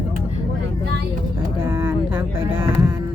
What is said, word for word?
ไปด่านทางไปด่าน